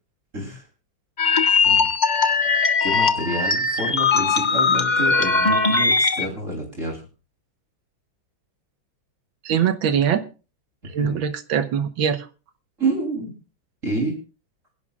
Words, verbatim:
¿Qué material forma principalmente el núcleo externo de la Tierra? ¿Qué material? El núcleo externo, hierro. ¿Y